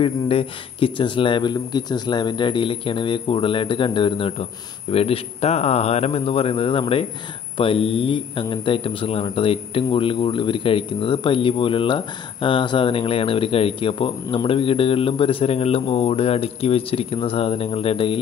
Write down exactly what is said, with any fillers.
വീടിൻ്റെ kitchen സ്ലാബിലും kitchen സ്ലാബിൻ്റെ അടിയിലൊക്കെയാണ് ഇവയെ കൂടുതലായിട്ട് കണ്ടുവരുന്നത് കേട്ടോ. ഇവയുടെ ഇഷ്ട ആഹാരം എന്ന് പറയുന്നത് നമ്മുടെ പല്ലി അങ്ങനത്തെ ഐറ്റംസുകളാണ് കേട്ടോ. അത് ഏറ്റവും കൂടുതൽ കൂടുതൽ ഇവർ കഴിക്കുന്നത് പല്ലി പോലുള്ള സാധനങ്ങളെയാണ് ഇവർ കഴിക്കുക. അപ്പോൾ നമ്മുടെ വീടുകളിലും പരിസരങ്ങളിലും ഓട് അടുക്കി വെച്ചിരിക്കുന്ന സാധനങ്ങളുടെ ഇടയിൽ